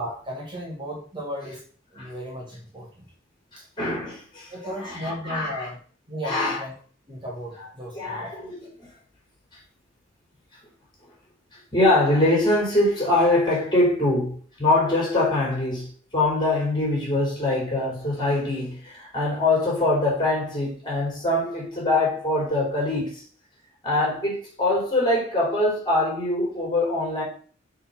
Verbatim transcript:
Uh, connection in both the world is very much important. So Karan, what the uh, yeah, you can think about those things. Yeah, relationships are affected too, not just the families, from the individuals like uh, society, and also for the friendship, and some it's bad for the colleagues, and it's also like couples argue over online